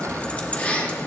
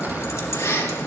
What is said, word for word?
(no speech)